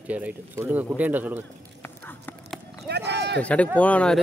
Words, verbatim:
சரி ரைட்டு சொல்லுங்கள் குட்டியாண்டா சொல்லுங்கள் சரி சடைக்கு போனாரு